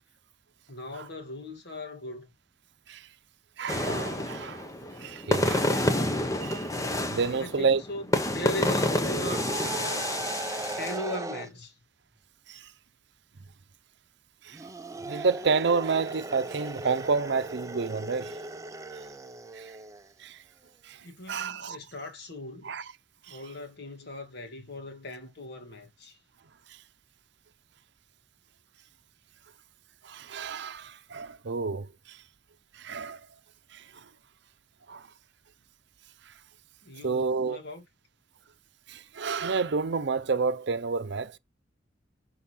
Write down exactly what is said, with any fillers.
Now the rules are good. Then I also think like so. There is also the ten over match. in the ten over match, this I think Hong Kong match is going on, right? It will start soon. All the teams are ready for the tenth over match. Oh, You know so about? no, I don't know much about ten over match.